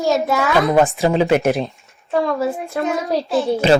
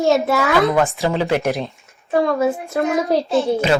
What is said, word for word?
తమ వస్త్రములు పెట్టిరి తమ వస్త్రములు పెట్టిరి